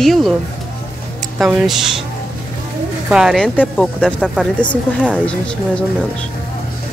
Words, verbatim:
quilo tá uns quarenta e pouco, deve estar quarenta e cinco reais, gente, mais ou menos.